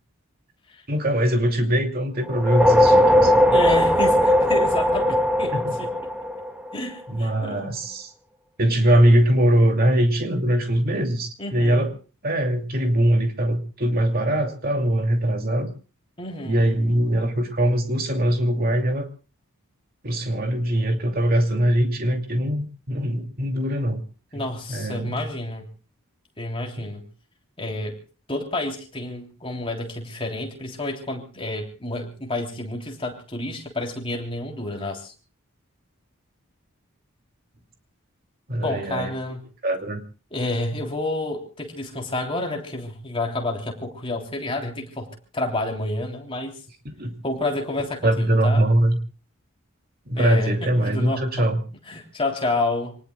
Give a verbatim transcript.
Nunca mais eu vou te ver, então não tem problema eu desistir aqui dessa parte. É, exatamente. Mas eu tive uma amiga que morou na Argentina durante uns meses, e aí Uhum, ela, é, aquele boom ali que tava tudo mais barato e tal, no ano retrasado. E uhum. aí ela foi ficar umas duas semanas no Uruguai e ela falou assim, olha, o dinheiro que eu tava gastando na Argentina aqui não, não, não dura, não. Nossa, imagino. Eu imagino. É, todo país que tem uma moeda que é diferente, principalmente quando é moe- um país que é muito visitado por turista, parece que o dinheiro nenhum dura, nas. Bom, Ai, ai, cara, complicado, né? é, eu vou ter que descansar agora, né? Porque vai acabar daqui a pouco já o feriado, a gente tem que voltar ao trabalho amanhã, né? Mas foi um prazer conversar Da vida contigo, tá? normal, né? Um prazer, até É, mais. tudo Tchau, normal. tchau. Tchau, tchau.